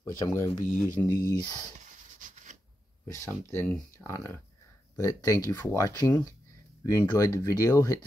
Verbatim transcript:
which I'm going to be using these with something, I don't know. But thank you for watching. If you enjoyed the video, hit